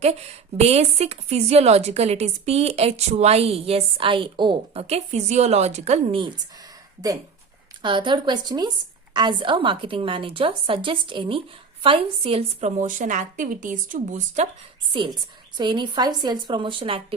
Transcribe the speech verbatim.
Okay, basic physiological, it is P H Y S I O, okay, physiological needs. Then, uh, third question is, as a marketing manager, suggest any five sales promotion activities to boost up sales. So, any five sales promotion activities